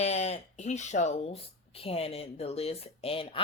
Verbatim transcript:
And he shows Cannon the list, and